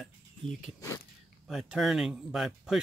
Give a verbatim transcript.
You can, by turning, by pushing